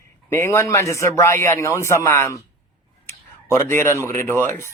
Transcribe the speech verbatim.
Niingon man si Sir Brian nga unsa ma'am, orderan mo grade horse.